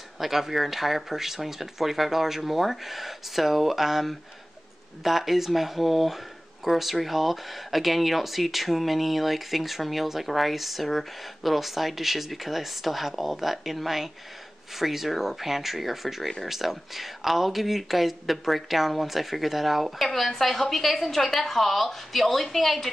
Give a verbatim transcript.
like of your entire purchase when you spend forty-five dollars or more. So um, that is my whole grocery haul. Again, you don't see too many like things for meals like rice or little side dishes because I still have all of that in my freezer or pantry or refrigerator. So I'll give you guys the breakdown once I figure that out. Hey everyone, so I hope you guys enjoyed that haul. The only thing I did